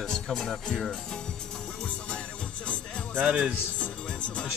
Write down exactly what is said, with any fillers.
Coming up here. That is